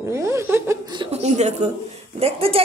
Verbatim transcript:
দেখো দেখতে চাই।